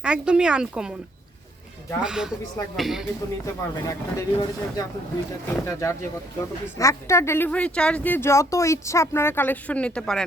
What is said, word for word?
একদমই আনকমন। যার যত পিস লাগবে আপনারা কিন্তু নিতে পারবেন। একটা ডেলিভারি চার্জ আপনাদের দুইটা তিনটা যার যে যত পিস লাগবে একটা ডেলিভারি চার্জ দিয়ে যত ইচ্ছা আপনারা কালেকশন নিতে পারেন।